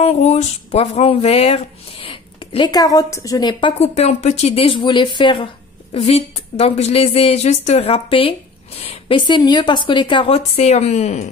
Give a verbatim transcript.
rouge, poivron vert. Les carottes, je n'ai pas coupé en petits dés, je voulais faire vite, donc je les ai juste râpées. Mais c'est mieux parce que les carottes, c'est... Euh,